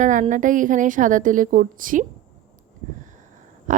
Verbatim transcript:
রান্নাটাই এখানে সাদা তেলে করছি।